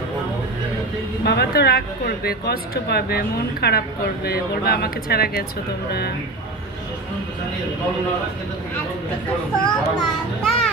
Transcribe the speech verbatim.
বাবা তো রাগ করবে, কষ্ট পাবে, মন খারাপ করবে, বলবে আমাকে ছাড়া গেছো তোমরা।